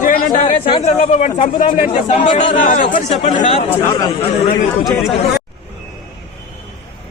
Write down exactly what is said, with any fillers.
చంపుదాం చెప్పండి సార్.